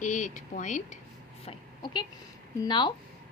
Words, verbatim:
eight point five. Okay, now